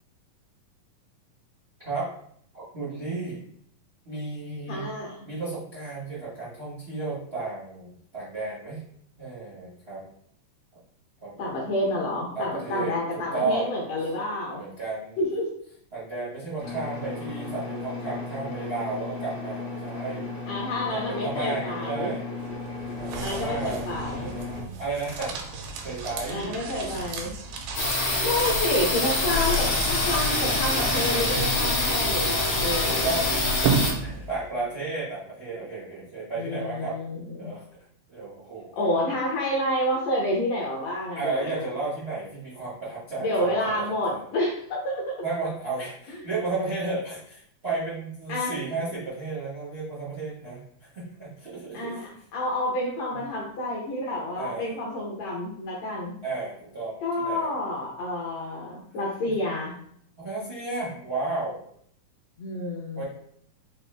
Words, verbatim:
ครับคุณลี่มีค่มีะประสบการณ์เกี่ยวกับการท่องเที่ยวต่างต่างแดนไหมเออครับครับต่างประเทศน่ะเหรอต่างต่างต่างแดศนกับต่างปถูกต้องระเทศเหมือนกันหรือเปล่าเหมือนกันต่างแดนไม่ใช่ว่าข้ามไปที่สามเหลี่ยมทองคำข้ามไปลาวแล้วก็กลับมาไม่ใช่อ่าถ้าอันนั้นมันไม่ข้ามไปพม่าเฟร์ไพรส์อย่างนี้ไม่ได้อันนั้นก็ไม่เฟร์ไพรส์อะไรนะครับเป็นไซส์อันนั้นก็ไม่เฟร์ไพรส์ใช่สิคือถ้าข้ามแบบถ้าข้ามแบบข้ามประเทศไม่ได้ข้ามแค่อย่างเงี้ยเออต่างประเทศต่างประเทศโอเคโอเคเคยไปอืที่ไหนบ้างครับเดี๋ยวมเดี๋ยวโอ้โห โอ้ถ้าให้ไล่ว่าเคยไปที่ไหนมาบ้างอะอ่าเดี๋ยวแล้วอยากจะเล่าที่ไหนที่มีความประทับใจเดี๋ยวเวลาหมด นั่งมาเอาเลือกมาทั้งประเทศเถอะไปเป็นอ่ะสี่ห้าสิบประเทศแล้วก็เลือกมาทั้งประเทศนะ อ่ะเอาเอาเป็นความประทับใจที่แบบว่าเป็นความทรงจำละกันอ่าถูกต้องก็ที่ไหนเอ่อรัสเซียเอาไปรัสเซียว้าวอืมวัน